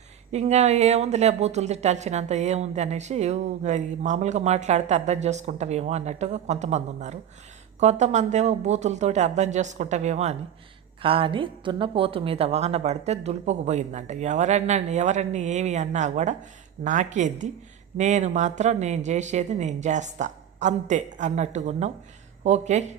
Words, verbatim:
ఇంకా ఏముందిలే బూతులు తిట్టాల్సినంత ఏముంది అనేసి మామూలుగా మాట్లాడితే అర్థం చేసుకుంటావేమో అన్నట్టుగా కొంతమంది ఉన్నారు. కొంతమంది ఏమో బూతులతోటి అర్థం చేసుకుంటావేమో అని. కానీ దున్నపోతు మీద వాన పడితే దులుపుకు పోయిందంట. ఎవరన్నా ఎవరన్నీ ఏమి అన్నా కూడా నాకేద్ది, నేను మాత్రం నేను చేసేది నేను చేస్తా అంతే అన్నట్టుగా ఉన్నాం. ఓకే.